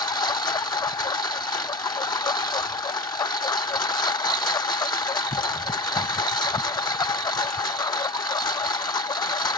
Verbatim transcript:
(no speech)